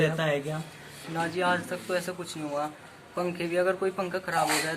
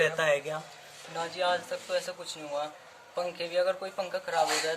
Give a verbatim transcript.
रहता है क्या? ना जी, आज तक तो ऐसा कुछ नहीं हुआ। पंखे भी अगर कोई पंखा खराब हो जाए